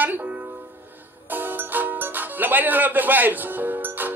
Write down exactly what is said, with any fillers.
Nobody love the vibes.